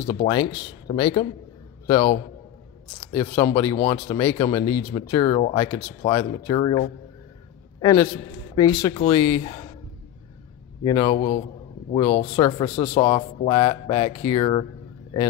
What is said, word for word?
the blanks to make them. So if somebody wants to make them and needs material, I could supply the material. And it's basically, you know, we'll, we'll surface this off flat back here and